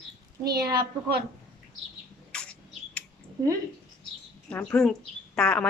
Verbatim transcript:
นี่ครับทุกคนน้ำผึ้งตาเอามา